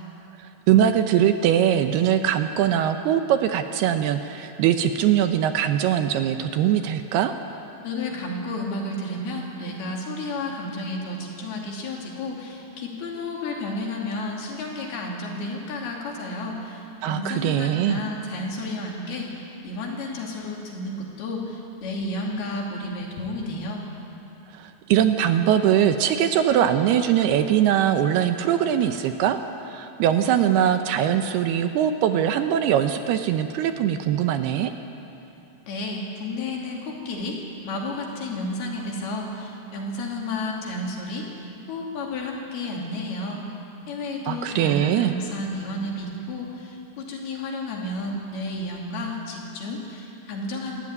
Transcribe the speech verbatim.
음악을 들을 때 눈을 감거나 호흡법을 같이 하면 뇌 집중력이나 감정 안정에 더 도움이 될까? 눈을 감고 음악을 들으면 뇌가 소리와 감정에 더 집중하기 쉬워지고 깊은 호흡을 병행하면 신경계가 안정돼 효과가 커져요. 아, 영상 그래. 음악이나 자연 소리와 함께 이완된 자세로 듣는 것도 뇌 이완과 몰입에 도움이 돼요. 이런 방법을 체계적으로 안내해주는 앱이나 온라인 프로그램이 있을까? 명상 음악, 자연 소리, 호흡법을 한 번에 연습할 수 있는 플랫폼이 궁금하네. 네, 국내에는 코끼리, 마보 같은 명상 앱에서 명상음악, 자연소리, 호흡법을 함께 안내해요. 아, 해외에도 다양한 그래. 명상 이완 앱이 있고 꾸준히 활용하면 뇌 이완과 집중, 감정